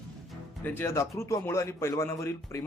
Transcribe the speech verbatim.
त्यांच्या या दातृत्वामुळे आणि पैलवानावरील प्रेमा